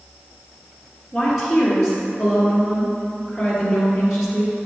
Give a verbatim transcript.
"Why tears, beloved one?" cried the gnome anxiously.